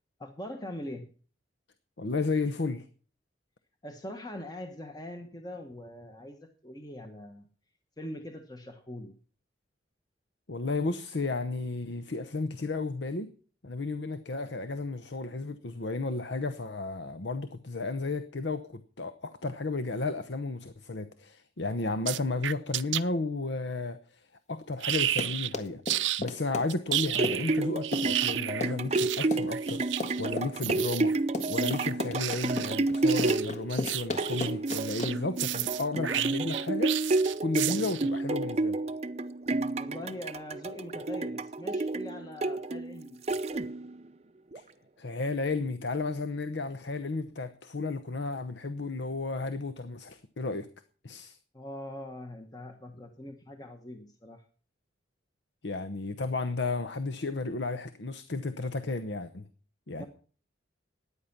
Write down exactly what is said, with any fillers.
اخبارك عامل ايه؟ والله زي الفل. الصراحه انا قاعد زهقان كده وعايزك تقول لي على فيلم كده ترشحه لي. والله بص، يعني في افلام كتير قوي في بالي. انا بيني وبينك كده كان اجازه من الشغل حسبة اسبوعين ولا حاجه، فبرضه كنت زهقان زيك كده، وكنت اكتر حاجه بلجأ لها الافلام والمسلسلات. يعني عامه ما فيش اكتر منها، واكتر حاجه بتسليني الحقيقه. بس انا عايزك تقول لي حاجه، انت ذوقك في الافلام يعني مثلا ليك في الاكشن اكتر، ولا ليك في الدراما، ولا ليك في الخيال العلمي ولا الاثاره ولا الرومانسي ولا الكوميدي ولا ايه بالظبط، عشان اقدر احدد لك حاجه تكون لذيذه وتبقى حلوه بالنسبه لك. والله انا ذوقي متغير، بس ماشي قول لي على خيال علمي. خيال علمي، تعالى مثلا نرجع للخيال العلمي بتاع الطفولة اللي كنا بنحبه، اللي هو هاري بوتر مثلا، ايه رأيك؟ اه انت فكرتني بحاجه عظيمه الصراحه. يعني طبعا ده محدش يقدر يقول عليه حاجة نص تلت تلاتة كام يعني. يعني